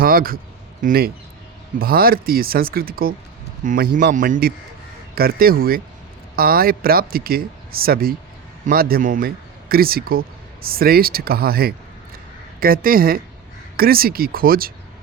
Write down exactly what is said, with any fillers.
घाघ ने भारतीय संस्कृति को महिमा मंडित करते हुए आय प्राप्ति के सभी माध्यमों में कृषि को श्रेष्ठ कहा है। कहते हैं कृषि की खोज